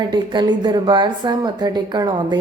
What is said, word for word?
ਟੇਕਣ ਲਈ ਦਰਬਾਰ ਸਾਹਿਬ ਮੱਥਾ ਟੇਕਣ ਆਉਂਦੇ